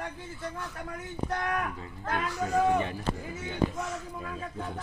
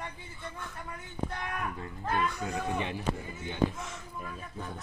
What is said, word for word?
Lagi di tengah sama Linta. Udah, udah, udah kerjaan, udah kerjaan.